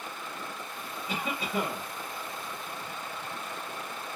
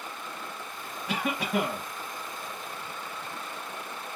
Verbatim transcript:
(no speech)